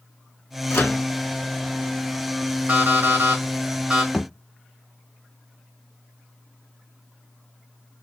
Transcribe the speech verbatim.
(no speech)